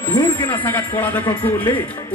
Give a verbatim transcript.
ಊರ್ಗಿನ ಸಂಗತ್ ಕೊಳದ ಕೂಲಿ